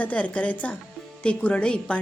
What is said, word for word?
तयार करायचा ते कुरडई पाणी